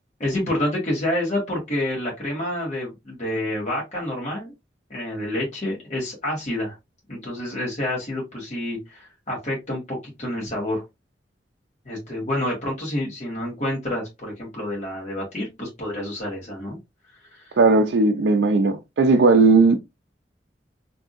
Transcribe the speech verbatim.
Es importante que sea esa porque la crema de, de vaca normal, eh, de leche, es ácida. Entonces ese ácido pues sí afecta un poquito en el sabor. Este, bueno, de pronto si, si no encuentras, por ejemplo, de la de batir, pues podrías usar esa, ¿no? Claro, sí, me imagino. Pues igual.